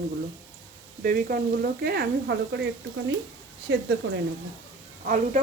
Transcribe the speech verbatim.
গুলো বেবি কর্নগুলোকে আমি ভালো করে একটুখানি সেদ্ধ করে নেব। আলুটা